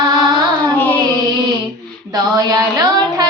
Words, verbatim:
দয়ালো